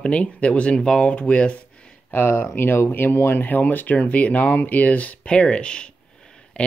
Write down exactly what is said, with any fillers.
company that was involved with, uh, you know, M one helmets during Vietnam is Parrish.